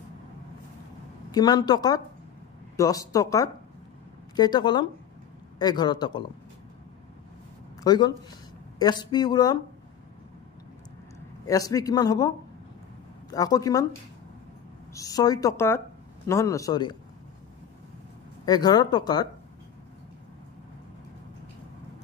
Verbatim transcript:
কিমান টকাত দহ টকাত কেইটা কলম এঘাৰটা কলম হৈ গ'ল এছপি উৰাম এছপি কিমান হ'ব আকৌ কিমান ছয় টকাত নহয় নহয় সৰি এঘাৰ টকাত